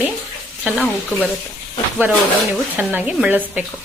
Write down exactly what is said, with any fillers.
ಚೆನ್ನಾಗಿ ಉಕ್ಕು ಬರುತ್ತೆ. ಉಕ್ಕು ಬರೋವರೆಗೂ ನೀವು ಚೆನ್ನಾಗಿ ಮಳ್ಳಸ್ಬೇಕು.